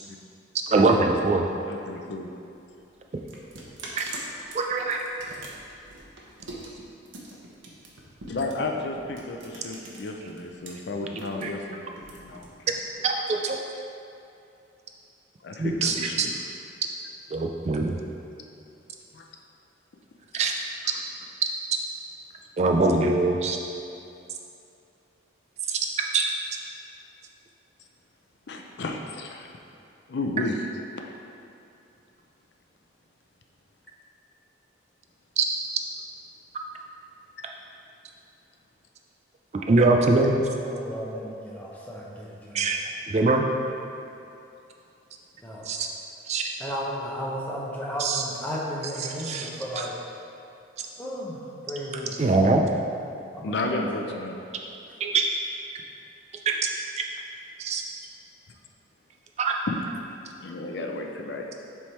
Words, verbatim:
I love it before. But I, I just picked up the shift yesterday, so if I would have known yesterday. I picked up the shift. So, I won't get those. Ooh, wait. You up today? Get outside, get a drink. Dinner? No. And I, I was, I was, I was, I've been doing this for like oh, three weeks. Yeah. I'm not gonna go to that.